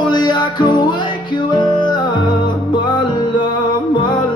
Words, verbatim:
Only I can wake you up, my love, my love.